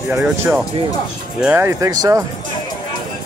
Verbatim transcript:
You gotta go chill. Yeah, you think so?